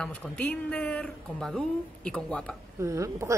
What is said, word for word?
Vamos con Tinder, con Badoo y con Guapa. Mm, un poco de